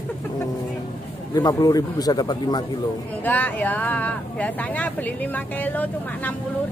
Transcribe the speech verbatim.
Hmm, lima puluh ribu bisa dapat lima kilo? Enggak ya, biasanya beli lima kilo cuma enam puluh ribu.